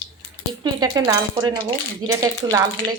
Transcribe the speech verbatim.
একটু এটাকে লাল করে নেব। জিরাটা একটু লাল হলে